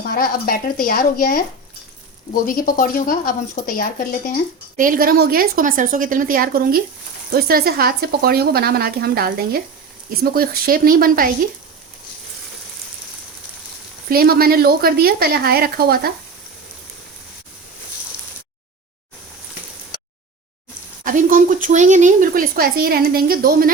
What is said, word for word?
हमारा अब बैटर तैयार हो गया है गोभी की पकौड़ियों का। अब हम इसको तैयार कर लेते हैं। तेल गरम हो गया है, इसको मैं सरसों के तेल में तैयार करूँगी। तो इस तरह से हाथ से पकौड़ियों को बना बना के हम डाल देंगे। इसमें कोई शेप नहीं बन पाएगी। फ्लेम अब मैंने लो कर दिया, पहले हाई रखा हुआ था। अब इनको हम कुछ छुएंगे नहीं, बिल्कुल इसको ऐसे ही रहने देंगे दो मिनट।